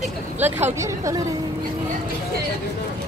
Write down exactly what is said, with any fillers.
Look how beautiful it is.